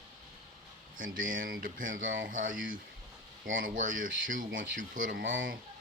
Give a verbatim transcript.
And then depends on how you want to wear your shoe once you put them on.